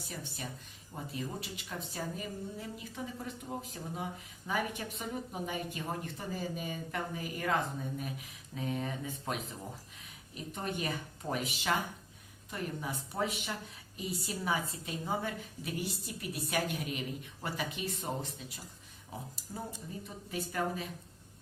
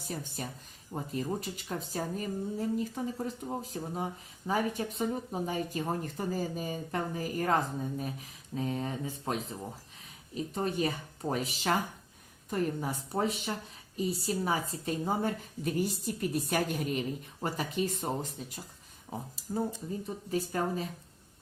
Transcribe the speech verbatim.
вся. От і ручечка вся, ним, ним ніхто не користувався, воно навіть абсолютно, навіть його ніхто не, не певне, і разу не, не, не, не спользував. І то є Польща, то є в нас Польща, і сімнадцятий номер двісті п'ятдесят гривень. Отакий соусничок. О, ну, він тут десь, певне,